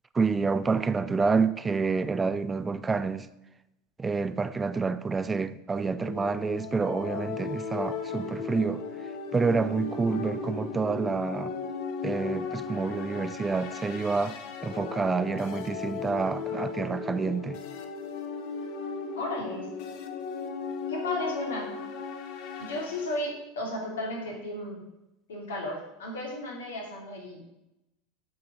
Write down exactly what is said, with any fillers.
Fui a un parque natural que era de unos volcanes, el Parque Natural Pura C. Había termales, pero obviamente estaba súper frío, pero era muy cool ver cómo toda la, eh, pues como biodiversidad se iba enfocada y era muy distinta a, a tierra caliente. Órales, qué padre suena. Yo sí soy, o sea, totalmente team, team calor. Aunque a veces me ande asando ahí